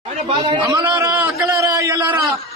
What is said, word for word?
అమ్మలారా, అక్కలారా, అయ్యలారా,